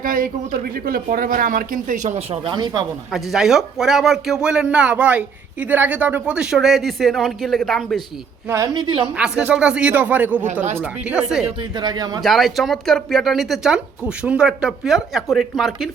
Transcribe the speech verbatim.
এই কবুতর বিক্রি করলে পরের বারে আমার কিনতেই সমস্যা হবে, আমি পাবো না। আচ্ছা যাই হোক, পরে আবার কেউ বললেন না ভাই ঈদের আগে তো আপনি পঁচিশশো টাকা দিচ্ছেন, এখন কিনলে দাম বেশি। না এমনি দিলাম, আজকে চলতেছে ঈদ অফারে কবুতরগুলো, ঠিক আছে? যারা এই চমৎকার পেয়ারটা নিতে চান, খুব সুন্দর একটা পেয়ার, অ্যাকুরেট মার্কিন